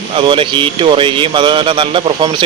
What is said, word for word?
അതുപോലെ ഹീറ്റ് കുറയുകയും അതുപോലെ നല്ല പെർഫോമൻസ്